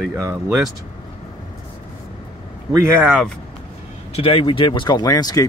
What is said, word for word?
uh, list. We have, today we did what's called landscape